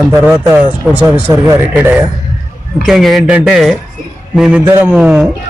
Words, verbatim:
దాని తర్వాత స్పోర్ట్స్ ఆఫీసర్గా రిటైర్డ్ అయ్యా. ముఖ్యంగా ఏంటంటే మేమిద్దరము